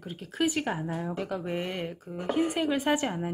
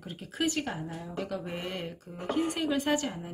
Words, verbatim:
그렇게 크지가 않아요. 내가 왜 그 흰색을 사지 않았냐